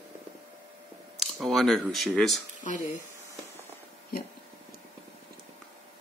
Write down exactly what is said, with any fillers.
Oh, I know who she is. I do. Yep.